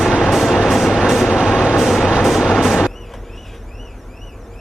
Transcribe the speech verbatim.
(no speech)